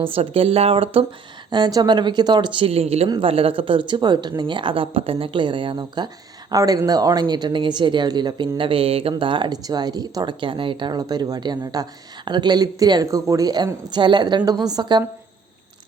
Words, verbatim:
ശ്രദ്ധിക്കുക. എല്ലായിടത്തും ചുമരമ്പയ്ക്ക് തുടച്ചില്ലെങ്കിലും വല്ലതൊക്കെ തെറിച്ച് പോയിട്ടുണ്ടെങ്കിൽ അത് അപ്പം തന്നെ ക്ലിയർ ചെയ്യാൻ നോക്കുക. അവിടെ ഇരുന്ന് ഉണങ്ങിയിട്ടുണ്ടെങ്കിൽ ശരിയാവില്ലല്ലോ. പിന്നെ വേഗം ദാ അടിച്ചു വാരി തുടയ്ക്കാനായിട്ടുള്ള പരിപാടിയാണ് കേട്ടോ. അടുക്കളയിൽ ഇത്തിരി അഴുക്ക് കൂടി ചില രണ്ട് മൂന്ന് ദിവസമൊക്കെ